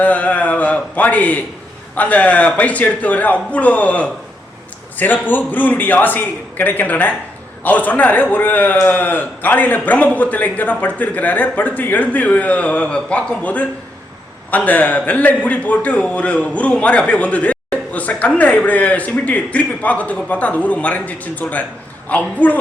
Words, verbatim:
பாடி அந்த பயிற்சி எடுத்து வர அவ்வளோ சிறப்பு, குருவினுடைய ஆசி கிடைக்கின்றன. அவர் சொன்னார், ஒரு காலையில் பிரம்ம முகத்தில் இங்கே தான் படுத்திருக்கிறாரு. படுத்து எழுந்து பார்க்கும்போது அந்த வெள்ளை முடி போட்டு ஒரு உருவம் மாதிரி அப்படியே வந்தது. கண்ணை இப்படி சிமிட்டி திருப்பி பார்க்கறதுக்கு பார்த்தா அந்த உருவம் மறைஞ்சிச்சுன்னு சொல்கிறார். அவ்வளோ